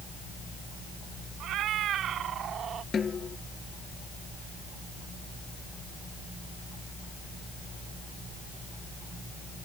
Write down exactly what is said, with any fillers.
(no speech)